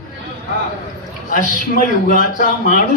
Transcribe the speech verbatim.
अश्मयुगाचा माणूस